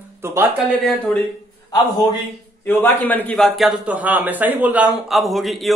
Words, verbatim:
तो बात कर लेते हैं थोड़ी। अब होगी यहोवा की मन की बात। क्या दोस्तों? हाँ मैं सही बोल रहा हूँ, अब होगी